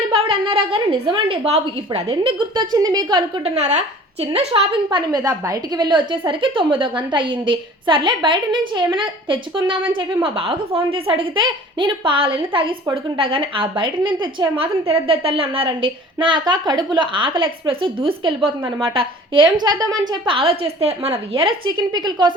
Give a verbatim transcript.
బాబుడు అన్నారా కానీ నిజమండి బాబు, ఇప్పుడు అదెందుకు గుర్తొచ్చింది మీకు అనుకుంటున్నారా? చిన్న షాపింగ్ పని మీద బయటికి వెళ్ళి వచ్చేసరికి తొమ్మిదో గంట అయ్యింది. సర్లే బయట నుంచి ఏమైనా తెచ్చుకుందామని చెప్పి మా బావకు ఫోన్ చేసి అడిగితే నేను పాలని తాగేసి పడుకుంటా కానీ ఆ బయట నుంచి తెచ్చే మాత్రం తిరగద్దని అన్నారండి. నాక కడుపులో ఆకలి ఎక్స్ప్రెస్ దూసుకెళ్ళిపోతుంది అనమాట. ఏం చేద్దామని చెప్పి ఆలోచిస్తే మన విఆర్ఎస్ చికెన్ పికిల్ కోసం